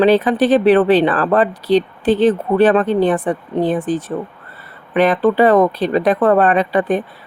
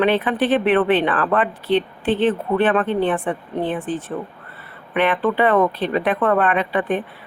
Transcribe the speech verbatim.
মানে এখান থেকে বেরোবেই না, আবার গেট থেকে ঘুরে আমাকে নিয়ে আসা নিয়ে আসিয়েছে ও, মানে এতটা ও খেলবে। দেখো আবার আর একটাতে